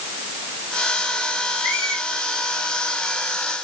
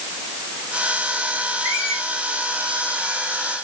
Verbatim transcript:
(no speech)